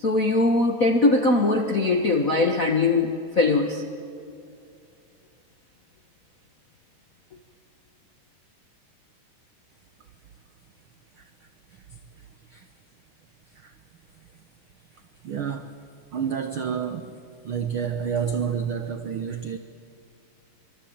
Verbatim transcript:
So you tend to become more creative while handling failures. Yeah, and that's uh, like uh, I also noticed that the failure stage